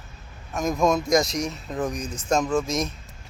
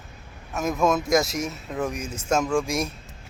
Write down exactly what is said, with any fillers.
আমি ভ্রমণ পিয়াসী রবিউল ইসলাম রবি।